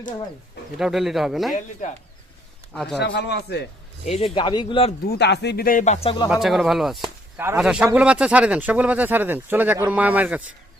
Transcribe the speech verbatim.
litre ভাই এটাও দেড় লিটার হবে না দেড় লিটার আচ্ছা ভালো আছে এই যে গাবিগুলোর দুধ আছে বিদায় এই বাচ্চাগুলো বাচ্চাগুলো ভালো আছে আচ্ছা সবগুলো বাচ্চা ছাড়ে দেন সবগুলো বাচ্চা ছাড়ে দেন চলে যাক ওর মা মায়ের কাছে